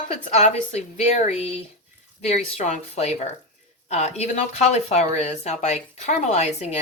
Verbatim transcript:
Chocolate's obviously very, very strong flavor, uh, even though cauliflower is. Now by caramelizing it,